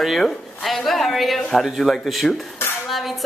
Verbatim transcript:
How are you? I'm good, how are you? How did you like the shoot? I love it.